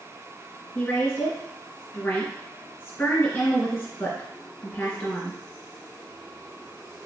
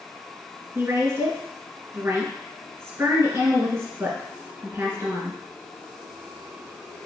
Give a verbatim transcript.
He raised it, drank, spurned the animal with his foot, and passed on.